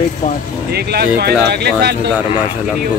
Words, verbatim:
एक लाख एक लाख पाँच हज़ार माशाल्लाह।